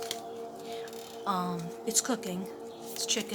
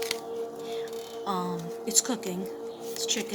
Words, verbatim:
Um, it's cooking. It's chicken.